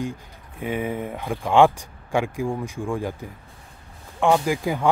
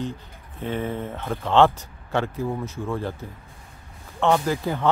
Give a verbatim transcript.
हरकत करके वो मशहूर हो जाते हैं। आप देखें